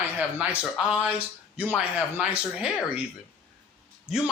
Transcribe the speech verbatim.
might have nicer eyes. You might have nicer hair even. You might